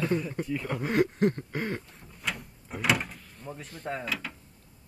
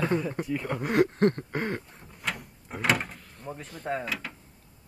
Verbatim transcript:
Cicho. Mogliśmy ten...